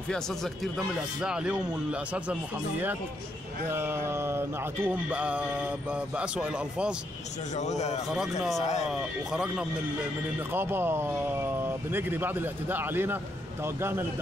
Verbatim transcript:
وفي اساتذه كتير دم الاعتداء عليهم، والاساتذه المحاميات نعتوهم بأسوأ الالفاظ. وخرجنا وخرجنا من من النقابه بنجري بعد الاعتداء علينا، توجهنا